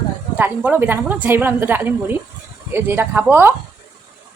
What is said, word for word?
ডালিম বলো বেদানা বলো যাই বলো আমি তো ডালিম বলি। এই যে এটা খাবো